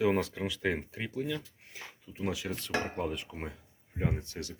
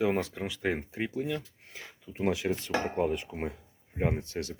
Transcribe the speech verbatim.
Це у нас кронштейн кріплення. Тут у нас через цю прокладочку ми глянець цей